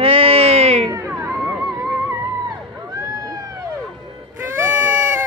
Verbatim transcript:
Hey!